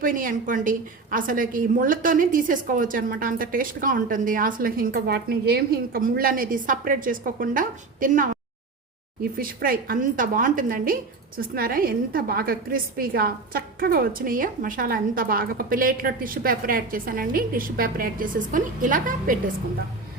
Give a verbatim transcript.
పోయినాయి అనుకోండి అసలుకి ముళ్ళతోనే తీసేసుకోవచ్చు అనమాట, అంత టేస్ట్గా ఉంటుంది. అసలు ఇంకా వాటిని ఏమి ఇంకా ముళ్ళు అనేది సపరేట్ చేసుకోకుండా తిన్నా ఈ ఫిష్ ఫ్రై అంత బాగుంటుందండి. చూస్తున్నారా ఎంత బాగా క్రిస్పీగా చక్కగా వచ్చినాయో, మసాలా ఎంత బాగా. ఒక ప్లేట్లో టిష్యూ పేపర్ యాడ్ చేశానండి. టిష్యూ పేపర్ యాడ్ చేసేసుకొని ఇలాగా పెట్టేసుకుందాం.